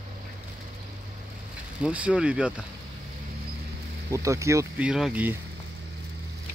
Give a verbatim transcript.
Ну все, ребята. Вот такие вот пироги.